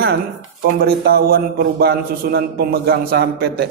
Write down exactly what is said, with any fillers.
Pemberitahuan perubahan susunan pemegang saham P T